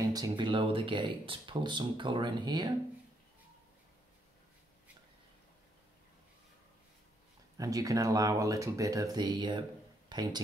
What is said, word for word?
painting below the gate. Pull some colour in here. And you can allow a little bit of the uh, painting